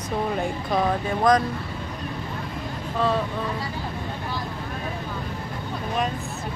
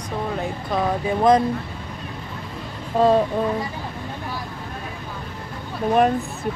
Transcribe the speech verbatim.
So like uh, the one, uh, uh, the ones you